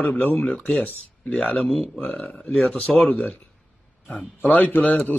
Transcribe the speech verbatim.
لهم للقياس ليعلموا ليتصوروا ذلك. رأيت ليلة